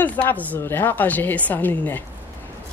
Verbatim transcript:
زعف الزوري ها قاجي هيسانينه